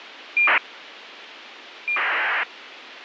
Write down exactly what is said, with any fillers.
(no speech)